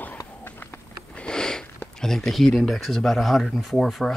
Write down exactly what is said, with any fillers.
I think the heat index is about one hundred and four for us.